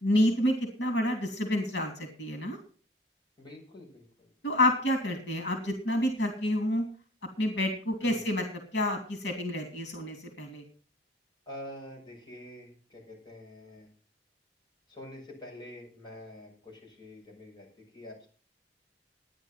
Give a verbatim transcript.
नींद में कितना बड़ा डिस्टर्बेंस डाल सकती है ना? बिल्कुल, बिल्कुल। तो आप क्या करते हैं? आप जितना भी थके हों, अपने बेड को हुँ। कैसे मतलब क्या आपकी सेटिंग रहती है सोने से पहले? अ, देखिए क्या कहते हैं, सोने से पहले मैं कोशिश यही र मेरी रहती है कि आप